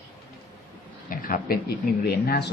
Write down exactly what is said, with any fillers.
นะครับเป็นอีกหนึ่งเหรียญน่าสน